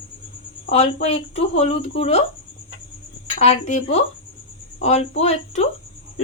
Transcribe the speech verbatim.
অল্প একটু হলুদ গুঁড়ো আর দেব অল্প একটু